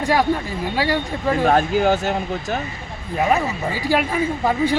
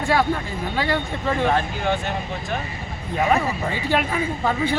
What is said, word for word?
చేస్తున్నాడు రాజకీయ వ్యవసాయం అనుకోవచ్చా? ఎలా బయటికి వెళ్ళడానికి పర్మిషన్